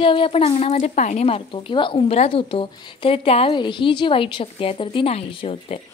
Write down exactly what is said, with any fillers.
ज्यावेळी आपण अंगणामध्ये पाणी मारतो किंवा उंबरात होतो तर त्यावेळी ही जी वाईट शक्ती आहे तर ती नाहीशी होते.